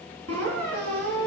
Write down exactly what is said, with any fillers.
(no speech)